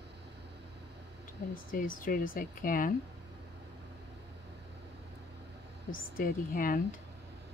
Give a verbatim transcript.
Try to stay as straight as I can with steady hand.